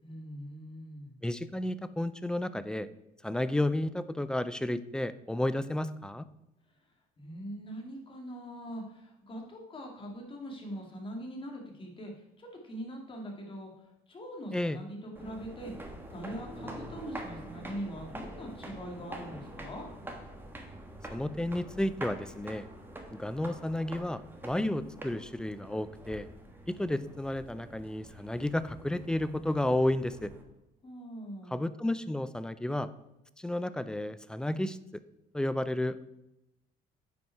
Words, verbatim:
うんうん。身近にいた昆虫の中で、さなぎを見たことがある種類って思い出せますか？うーん、何かな。ガとかカブトムシもさなぎになるって聞いて、ちょっと気になったんだけど、蝶のさええ。なぎと比べて、ガやカブトムシのさなぎにはどんな違いがあるんですか？その点についてはですね、ガのさなぎは繭を作る種類が多くて、糸で包まれた中にさなぎが隠れていることが多いんです。はカブあ。トムシのさなぎは土の中でさなぎ質と呼ばれる